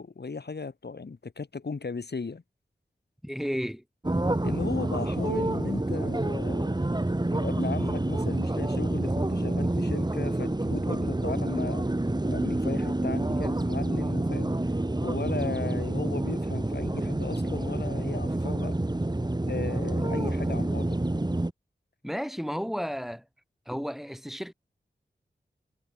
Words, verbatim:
وهي حاجة تع- يعني تكاد تكون كارثية. ايه. اللي هو بقى حوار ان انت يبقى ابن عمك مثلا مش لاقي شغل، فانت شغال في شركة فتيجي تقول له تعالى ما اعمل في اي حتة عندي كده تتعلم، فاهم؟ ولا هو بيفهم في اي حاجة اصلا، ولا يعرف يفرق آه، اي حاجة عن بعضها. ماشي، ما هو هو أصل الشركه